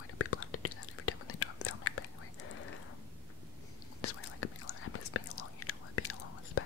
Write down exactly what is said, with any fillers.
Why do people have to do that every time when they know I'm filming? But anyway, this way I like being alone. I miss being alone. You know what? Being alone was bad.